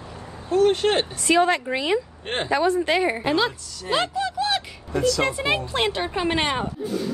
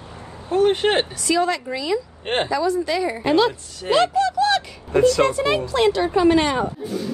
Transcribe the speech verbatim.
Holy shit. See all that green? Yeah. That wasn't there. And no, look, look, look, look. That's He's so got an cool. eggplanter coming out.